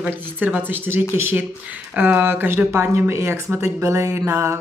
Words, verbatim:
dva tisíce dvacet čtyři těšit. Každopádně my, jak jsme teď byli na